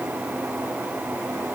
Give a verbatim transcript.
(no speech)